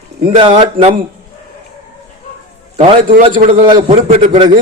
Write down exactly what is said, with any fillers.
இந்த நம் தாளைத்து ஊராட்சி மன்றத்திற்கு பொறுப்பேற்ற பிறகு